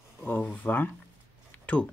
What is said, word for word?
over two.